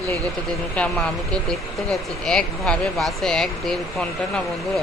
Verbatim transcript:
লেগেছে যেদিনকে মামিকে দেখতে গেছি একভাবে বাসে এক দেড় ঘন্টা না বন্ধুরা